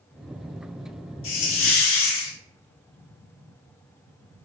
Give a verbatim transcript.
(no speech)